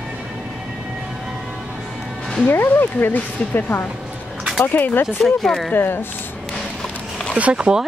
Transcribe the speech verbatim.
You're like really stupid, huh? Okay, let's Just see like about your... this. Just like what?